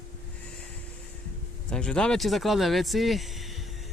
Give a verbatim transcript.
Takže dáme tie základné veci.